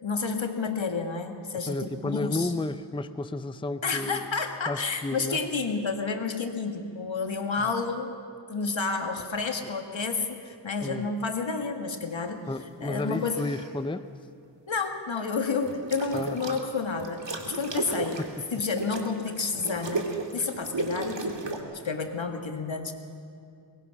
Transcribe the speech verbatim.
não seja feito de matéria, não é? Seja, seja tipo, tipo andas numas, mas com a sensação que estás seguido. Mas quentinho, estás a ver? Mas quentinho, tipo, ali um halo que nos dá o refresco, o aquece, não é? A gente não faz ideia, mas se calhar. Ah, mas era isso que ias responder? Não, não, eu, eu, eu não, ah. não ocorreu nada. Mas quando pensei, tipo, gente, não compliques Susana, disse, pá, se calhar, espero bem que não, daqui a vinte anos.